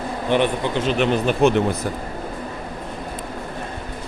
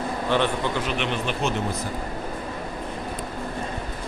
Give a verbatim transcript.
Зараз я покажу, де ми знаходимося.